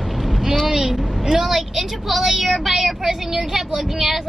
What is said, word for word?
Mommy, no, like in Chipotle, you're by your person, you kept looking at us